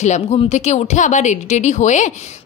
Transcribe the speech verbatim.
খেলাম ঘুম থেকে উঠে আবার রেডি টেডি হয়ে